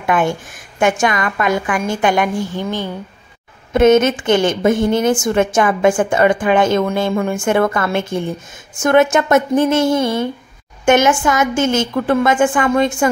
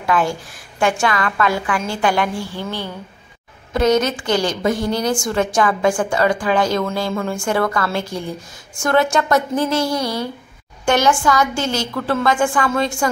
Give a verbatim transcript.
आहे. त्याच्या पालकांनी त्याला नेहमी प्रेरित केले. बहिणीने सूरजच्या अभ्यासात अडथळा येऊ नये म्हणून सर्व कामे केली. सूरजच्या पत्नीनेही त्याला साथ दिली. कुटुंबाचा सामूहिक